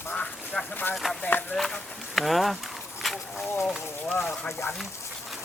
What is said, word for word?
มาจะสบายกับแดดเลยครับนะโอ้โหขยัน